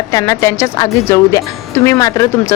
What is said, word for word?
त्यांना त्यांच्याच आगीत जळू द्या, तुम्ही मात्र तुमचं